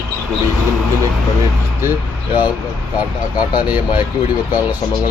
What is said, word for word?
കൂടി ഇതിനുള്ളിലേക്ക് പ്രവേശിച്ച് കാട്ടാനയെ മയക്കി വെടിവെക്കാനുള്ള ശ്രമങ്ങൾ